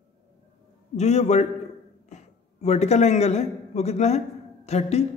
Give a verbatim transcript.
जो ये वर्ट vertical angle है वो कितना है थर्टी